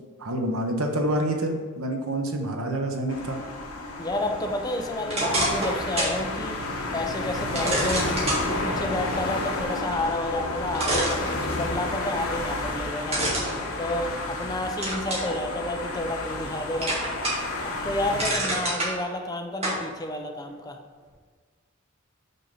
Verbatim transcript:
हाल घुमा देता तलवार की तरह, पता नहीं कौन से महाराजा का सैनिक था। यार अब तो पता है इस वाले का जब से आया हूँ कि ऐसे कैसे पहले तो पीछे बैठता था तो थोड़ा सा हारा हो जाता था, आगे बदला था तो आगे जाकर ले लेना, तो अपना सीन सेट हो जाता था कि थोड़ा कुछ दिखा दे रहा। तो यार ना आगे वाला काम का ना पीछे वाला काम का।